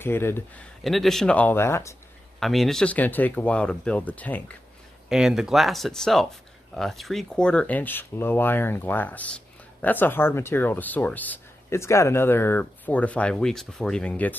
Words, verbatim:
complicated. In addition to all that, I mean, it's just going to take a while to build the tank. And the glass itself, a three-quarter inch low iron glass. That's a hard material to source. It's got another four to five weeks before it even gets